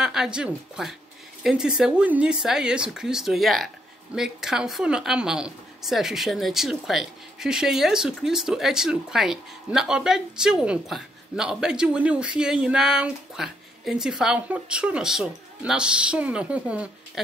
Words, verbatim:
agye nkwa enti se wunni saa Yesu Kristo ya me kamfo no ama se hwehwe na akiri kwan hwehwe Yesu Kristo akiri kwan na obegye wo nkwa na obegye wo ne wo fie nyina nkwa enti fa ho to no so na som no honhom